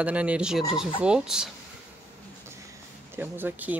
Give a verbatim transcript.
Na energia dos volts, temos aqui